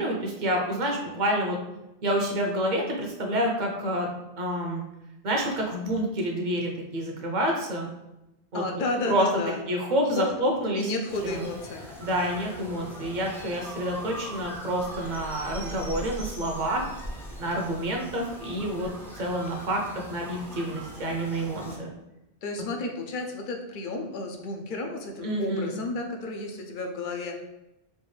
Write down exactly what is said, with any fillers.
То есть я, вот знаешь, буквально вот я у себя в голове это представляю как, а, ам, знаешь, вот как в бункере двери такие закрываются. Вот А, просто да-да-да-да. такие хоп, Хлоп, и захлопнулись, и нет хода всё. эмоциям. Да, и нет эмоций. Я всё, я сосредоточена просто на разговоре, на словах, на аргументах и вот в целом на фактах, на объективности, а не на эмоциях. То есть Вот. смотри, получается, вот этот прием, э, с бункером, вот с этим Мгм. образом, да, который есть у тебя в голове